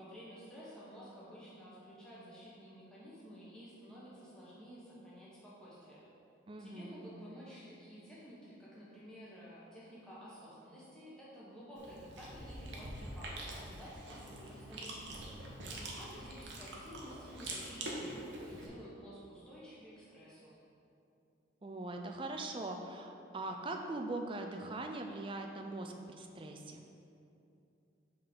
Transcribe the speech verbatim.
Во время стресса мозг обычно включает защитные механизмы и становится сложнее сохранять спокойствие. Тебе Мгм. могут помочь такие техники, как, например, э, техника осознанности. Это глубокое дыхание и короткие паузы, когда тебе уже становится легче. Еще физическая активность и небольшие прогулки делают мозг устойчивее к стрессу. О, это хорошо. А как глубокое дыхание влияет на мозг при стрессе?